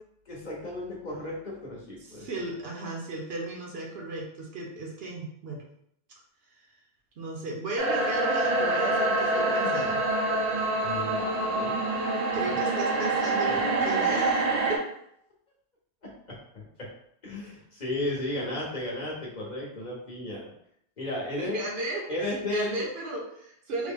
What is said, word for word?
exactamente correcto, pero sí, puede Si ser. el, ajá, si el término sea correcto, es que, es que, bueno, no sé. Voy a arriesgarme y voy a decir que estoy pensando. Creo que estás pensando quién es. Sí, sí, ganaste, ganaste, correcto, una piña. Mira, eres, Gané, eres gané, de... pero suena